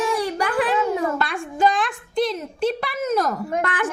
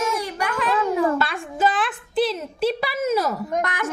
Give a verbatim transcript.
বাহান্ন, পাঁচ দশ তিন তিপ্পান্ন, পাঁচ